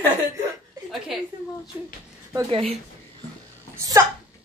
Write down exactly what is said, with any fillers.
Okej. Okej. Så!